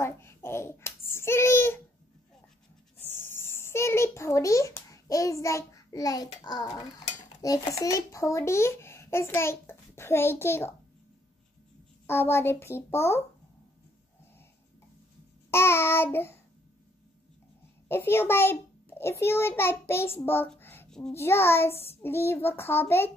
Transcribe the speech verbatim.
a silly, silly pony is like, like, uh, like a silly pony is like pranking um, other people. And if you my, if you in my Facebook, just leave a comment